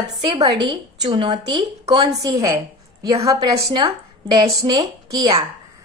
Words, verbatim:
सबसे बड़ी चुनौती कौन सी है? यह प्रश्न डैश ने किया।